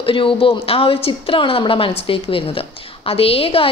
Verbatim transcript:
രൂപവും ആ ഒരു ചിത്രമാണ് നമ്മുടെ മനസ്സിലേക്ക് വരുന്നത്. അതേ കാര്യം